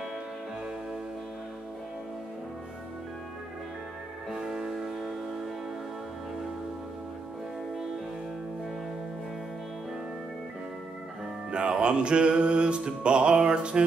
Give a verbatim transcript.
Now I'm just a bartender